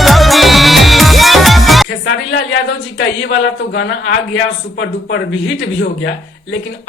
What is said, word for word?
खेसारी लाल यादव जी का ये वाला तो गाना आ गया, सुपर डुपर भी हिट भी हो गया, लेकिन